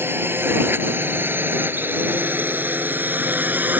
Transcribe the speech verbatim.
(no speech)